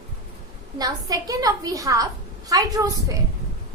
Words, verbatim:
Now second up we have hydrosphere.